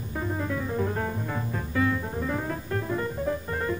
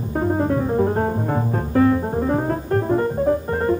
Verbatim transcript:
(no speech)